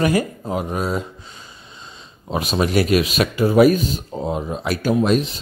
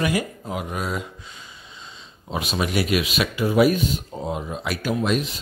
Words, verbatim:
रहें और और समझ लें कि सेक्टर वाइज और आइटम वाइज